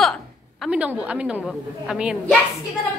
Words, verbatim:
Amin dong Bu, amin dong Bu. Amin. Yes, kita dapat